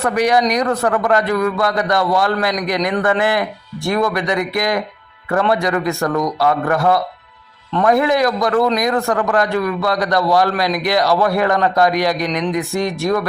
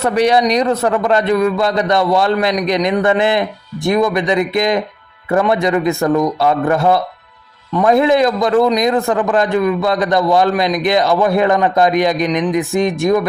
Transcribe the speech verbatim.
ಸಭೆಯ ನೀರು ಸರಬರಾಜು ವಿಭಾಗದ ವಾಲ್ಮೆನ್ಗೆ ನಿಂದನೆ, ಜೀವ ಬೆದರಿಕೆ, ಕ್ರಮ ಜರುಗಿಸಲು ಆಗ್ರಹ. ಮಹಿಳೆಯೊಬ್ಬರು ನೀರು ಸರಬರಾಜು ವಿಭಾಗದ ವಾಲ್ಮೆನ್ಗೆ ಅವಹೇಳನಕಾರಿಯಾಗಿ ನಿಂದಿಸಿ ಜೀವ